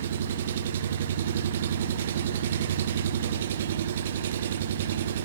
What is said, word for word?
(no speech)